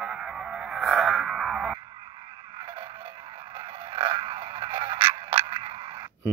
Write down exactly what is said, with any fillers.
(no speech)